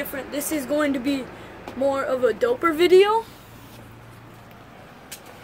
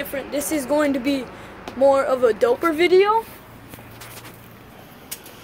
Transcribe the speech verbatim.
different. This is going to be more of a doper video.